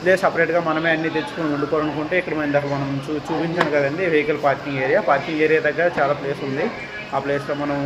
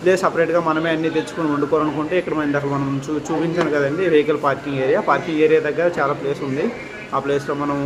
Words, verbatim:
ఇదే సపరేట్గా మనమే అన్నీ తెచ్చుకొని వండుకోవాలనుకుంటే ఇక్కడ మన దగ్గర మనం చూ చూపించాను కదండి vehicle parking area parking area దగ్గర చాలా ప్లేస్ ఉంది. ఆ ప్లేస్లో మనం